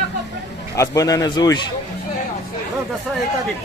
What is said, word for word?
As bananas hoje? Não, dessa aí tá de